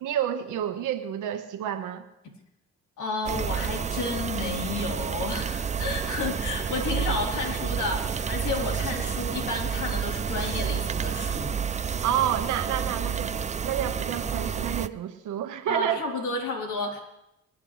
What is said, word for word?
你有有阅读的习惯吗？呃，我还真没有，我挺少看书的，而且我看书一般看的都是专业类型的书。哦，那那那那那要不要不算那就读书？呃，差不多差不多。